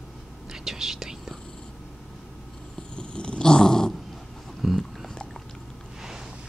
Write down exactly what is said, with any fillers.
何をしたいんだ。うん。